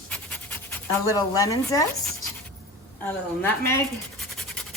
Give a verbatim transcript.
a little lemon zest, a little nutmeg,